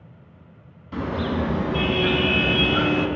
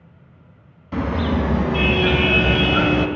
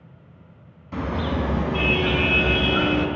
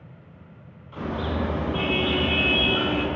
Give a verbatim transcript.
(no speech)